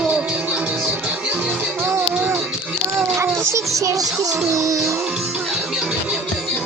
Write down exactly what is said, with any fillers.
Ateşik şerefsiz.